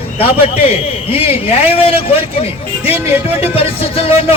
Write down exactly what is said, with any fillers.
కాబట్టి ఈ న్యాయమైన కోరికని దీన్ని ఎటువంటి పరిస్థితుల్లోనూ